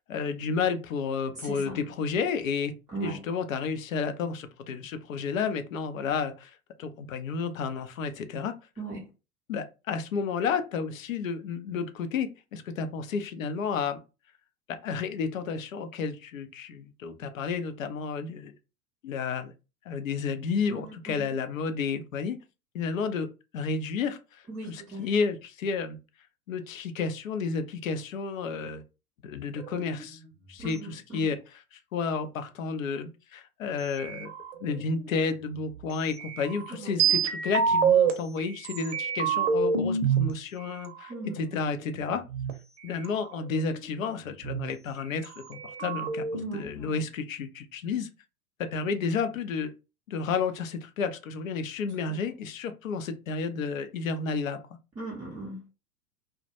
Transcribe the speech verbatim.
heu, du mal pour, heu, C'est pour, heu, ça. tes projets et et Ouais. justement tu as réussi à l'atteindre ce proté ce projet-là. Maintenant voilà, tu as ton compagnon, tu as un enfant et cetera. Ouais. Bah, à ce moment-là, tu as aussi le l l'autre côté. Est-ce que tu as pensé finalement à, bah, ré les tentations auxquelles tu tu dont tu as parlé notamment, heu, de la heu, des habits ou en Mmh tout cas mh. la la mode et compagnie, finalement de réduire tout Oui, ce qui totalement. est, tu sais, hem, notification des applications, heu, de de de commerce. Tu Mmh sais, tout ce mh, qui est mmh. soit en partant de, heu, de Vinted, Leboncoin et compagnie ou tous ces Ouais. ces trucs-là qui vont t'envoyer, tu sais, des notifications: «Oh grosse promotion» et Mmh mh. cetera et cetera. Finalement, en désactivant ça, tu vas dans les paramètres de ton portable, hein, qu'importe, Ouais, heu, ouais. l'OS que tu tu utilises, ça permet déjà un peu de de ralentir ces trucs-là, parce qu'aujourd'hui on est Tout à submergés et fait. surtout dans cette période, heu, hivernale là, quoi. Mmh, mmh mh.